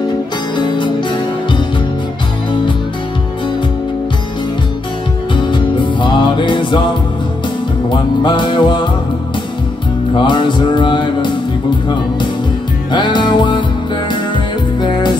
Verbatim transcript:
The party's on, and one by one cars arrive and people come, and I wonder if there's